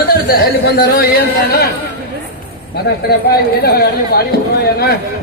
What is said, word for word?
ಎಲ್ಲಿ ಬಂದಾರೋ ಏನ್ ಮಾತಾಡ್ತಾರಪ್ಪ, ಬಾಡಿ